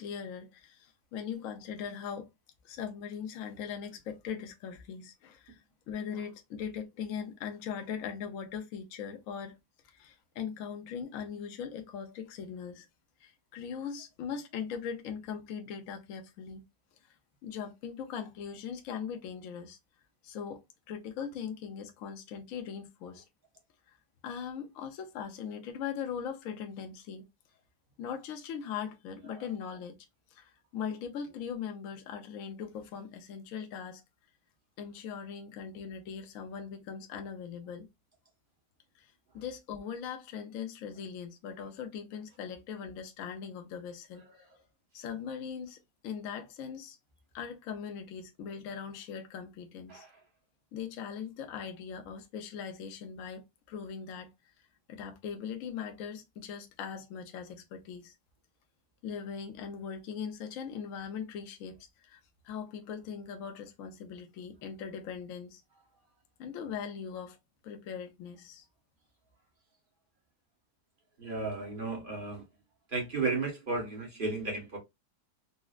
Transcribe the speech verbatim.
clearer when you consider how submarines handle unexpected discoveries, whether it's detecting an uncharted underwater feature or encountering unusual acoustic signals. Crews must interpret incomplete data carefully. Jumping to conclusions can be dangerous, so critical thinking is constantly reinforced. I'm also fascinated by the role of redundancy, not just in hardware but in knowledge. Multiple crew members are trained to perform essential tasks, ensuring continuity if someone becomes unavailable. This overlap strengthens resilience but also deepens collective understanding of the vessel. Submarines, in that sense, are communities built around shared competence. They challenge the idea of specialization by proving that adaptability matters just as much as expertise. Living and working in such an environment reshapes how people think about responsibility, interdependence, and the value of preparedness. Yeah, you know, um, thank you very much for you know sharing the info.